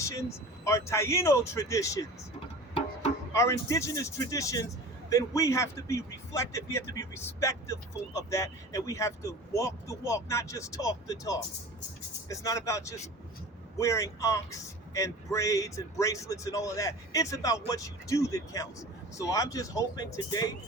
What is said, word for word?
are Taino traditions, our indigenous traditions, then we have to be reflective, we have to be respectful of that, and we have to walk the walk, not just talk the talk. It's not about just wearing ankhs and braids and bracelets and all of that. It's about what you do that counts. So I'm just hoping today